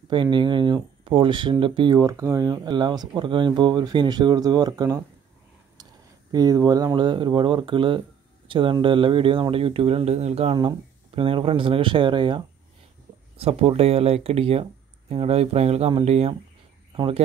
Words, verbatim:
Painting കഴിഞ്ഞു, പോളിഷിൻ്റെ P you work കഴിഞ്ഞു, എല്ലാ വർക്ക് കഴിഞ്ഞപ്പോൾ ഒരു ഫിനിഷ് കൊടുത്ത് വർക്കാണ്. ഇതുപോലെ നമ്മൾ ഒരുപാട് വർക്കുകൾ ചെയ്തിട്ടുണ്ട്. എല്ലാ വീഡിയോ നമ്മുടെ യൂട്യൂബിലുണ്ട്, നിങ്ങൾക്ക് കാണണം. പിന്നെ നിങ്ങളുടെ ഫ്രണ്ട്സിനൊക്കെ ഷെയർ ചെയ്യുക, സപ്പോർട്ട് ചെയ്യുക, ലൈക്ക് അടിക്കുക, നിങ്ങളുടെ അഭിപ്രായങ്ങൾ കമൻറ്റ് ചെയ്യാം. നമ്മൾ